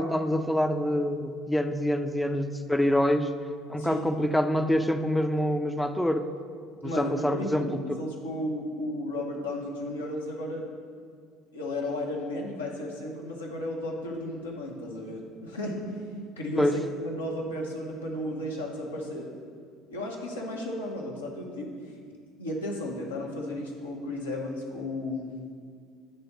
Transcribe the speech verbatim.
estamos a falar de, de anos e anos e anos de super-heróis, é um bocado complicado manter sempre o mesmo, o mesmo ator. Eles já passaram, por exemplo... Eles com o Robert Downey júnior, eles agora... Ele era o Iron Man e vai ser sempre, mas agora é o doutor Doom também, estás a ver? Criou-se uma nova persona para não o deixar desaparecer. Eu acho que isso é mais saudável, apesar de tudo. Tipo. E atenção, tentaram fazer isto com o Chris Evans, com o...